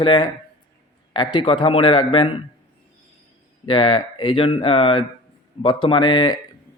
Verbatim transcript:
আসলে একটি কথা মনে রাখবেন যে এই জন্য বর্তমানে